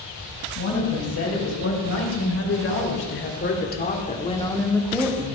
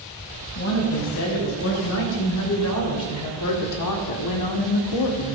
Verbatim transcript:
One of them said it was worth nineteen hundred dollars to have heard the talk that went on in the courtroom.